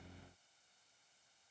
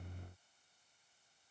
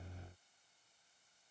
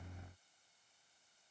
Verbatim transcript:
(no speech)